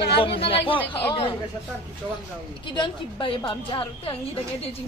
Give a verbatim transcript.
Kidoan kibay bam jaro te ang hidang ede